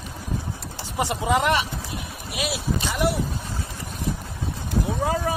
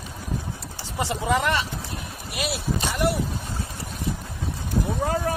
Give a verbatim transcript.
Aspa sa Burara. Eh, halo. Burara.